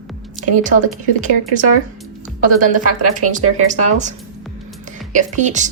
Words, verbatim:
Can you tell the, who the characters are? Other than the fact that I've changed their hairstyles. You have Peach,